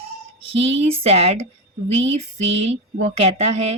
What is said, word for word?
He said we feel वो कहता है